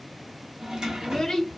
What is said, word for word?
You ready?